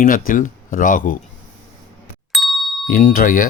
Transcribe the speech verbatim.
மீனத்தில் ராகு. இன்றைய